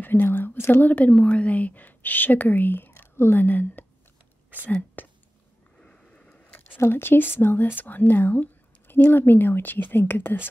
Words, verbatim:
vanilla was a little bit more of a sugary linen scent. So I'll let you smell this one now. Can you let me know what you think of this